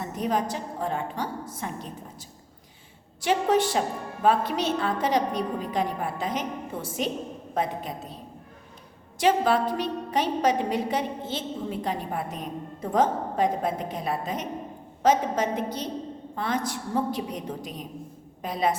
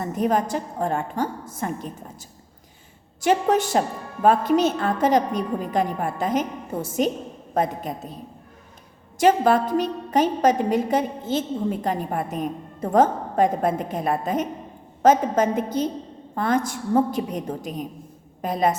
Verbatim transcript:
संधिवाचक और आठवां संकेतवाचक। जब कोई शब्द वाक्य में आकर अपनी भूमिका निभाता है तो उसे पद कहते हैं। जब वाक्य में कई पद मिलकर एक भूमिका निभाते हैं तो वह पदबंध कहलाता है। पदबंध के पांच मुख्य भेद होते हैं। पहला